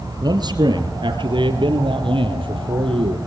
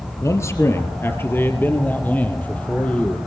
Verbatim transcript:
One spring, after they had been in that land for four years,